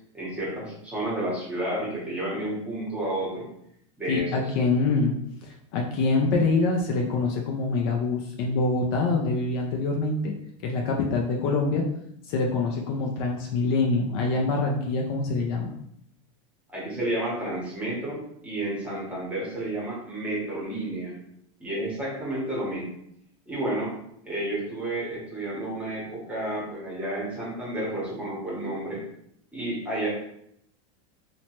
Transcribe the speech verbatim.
en ciertas zonas de la ciudad y que te llevan de un punto a otro de Sí, aquí esos. en, aquí en Pereira se le conoce como Megabús. En Bogotá, donde vivía anteriormente, que es la capital de Colombia, se le conoce como Transmilenio. Allá en Barranquilla, ¿cómo se le llama? Aquí se le llama Transmetro y en Santander se le llama Metrolínea y es exactamente lo mismo. Y bueno, eh, yo estuve estudiando una época pues allá en Santander, por eso conozco el nombre, y allá